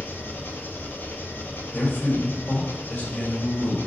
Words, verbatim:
Every epoch has their guru.